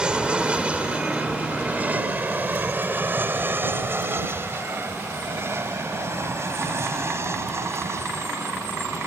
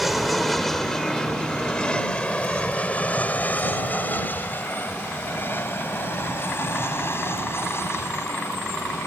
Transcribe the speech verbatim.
(no speech)